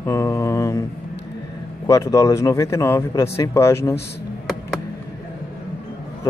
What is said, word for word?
hum, quatro dólares e noventa e nove para cem páginas.